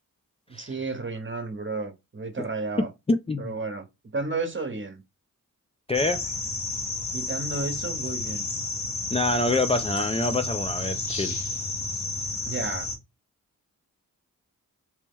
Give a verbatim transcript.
Sí, ruinón, bro. Ahorita rayado. Pero bueno, quitando eso, bien. ¿Qué? Quitando eso, muy bien. Nah, no creo que pase nada. A mí me va a pasar alguna vez, chill. Ya.